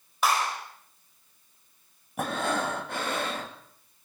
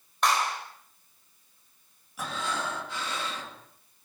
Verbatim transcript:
(no speech)